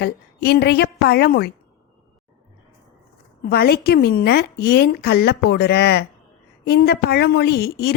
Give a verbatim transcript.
வாழ்த்துக்கள். இன்றைய பழமொழி: வலைக்கு மின்ன ஏன் கல்ல போடுற? இந்த பழமொழி